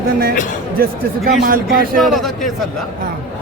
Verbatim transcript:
തന്നെ ജസ്റ്റിസ് കമാൽ പാഷയുടെ കേസല്ല.